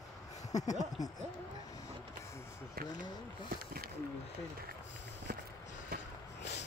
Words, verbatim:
Ja, ja, ja. Dat is een